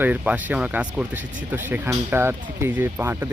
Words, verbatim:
এর পাশে আমরা কাজ করতে এসেছি, তো সেখানটার থেকে এই যে পাহাড়টা